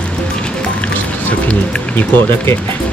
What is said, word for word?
先ににこだけ